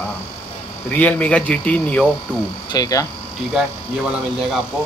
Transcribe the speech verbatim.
Realme का G T neo to. ठीक है ठीक है, ये वाला मिल जाएगा आपको